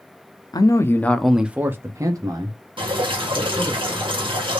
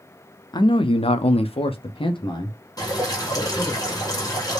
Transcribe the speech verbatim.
I know you not only forced the pantomime, but citizen.